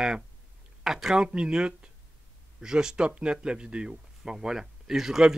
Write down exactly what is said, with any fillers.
à trente minutes, je stoppe net la vidéo. Bon, voilà. Et je reviens.